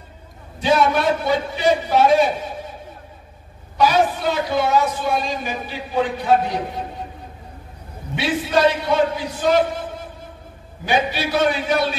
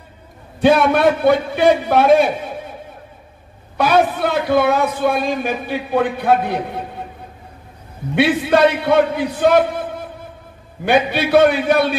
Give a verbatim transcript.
যে আমাৰ প্ৰত্যেকবাৰে পাঁচ লাখ ল'ৰা ছোৱালী মেট্ৰিক পৰীক্ষা দিয়ে বিশ তাৰিখৰ পিছত মেট্ৰিকৰ ৰিজাল্ট